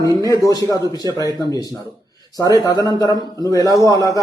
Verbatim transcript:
నిన్నే దోషిగా చూపించే ప్రయత్నం చేసినారు. సరే, తదనంతరం నువ్వు ఎలాగో అలాగా